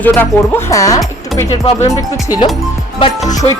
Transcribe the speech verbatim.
পুজোটা করবো। হ্যাঁ একটু পেটের প্রবলেমটা একটু ছিল, বাট শরীর